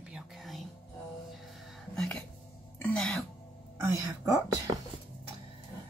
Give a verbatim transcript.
Be okay. Okay, now I have got